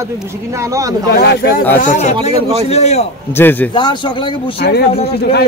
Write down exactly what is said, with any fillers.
তুই বুঝি কিনা আনো আমি আচ্ছা আচ্ছা জি জি যার শখ লাগে বুঝি